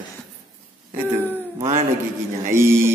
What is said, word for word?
Itu mana giginya?